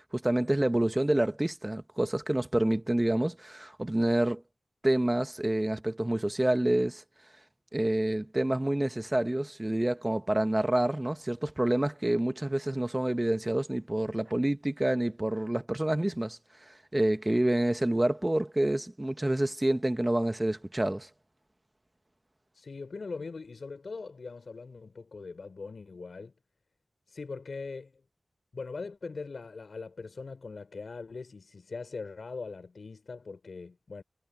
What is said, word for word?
Justamente es la evolución del artista, cosas que nos permiten, digamos, obtener temas eh, en aspectos muy sociales, eh, temas muy necesarios, yo diría, como para narrar, ¿no? Ciertos problemas que muchas veces no son evidenciados ni por la política ni por las personas mismas eh, que viven en ese lugar porque es- muchas veces sienten que no van a ser escuchados. Sí, opino lo mismo y sobre todo, digamos, hablando un poco de Bad Bunny igual, sí, porque, bueno, va a depender la, la- a la persona con la que hables y si se ha cerrado al artista, porque, bueno,